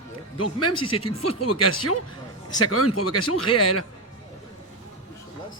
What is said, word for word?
Donc même si c'est une fausse provocation, c'est quand même une provocation réelle. Là,